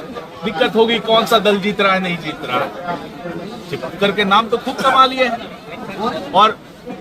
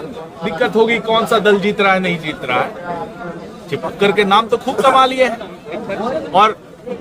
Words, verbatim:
दिक्कत होगी कौन सा दल जीत रहा है नहीं जीत रहा है। चिपक करके नाम तो खूब कमा लिए हैं और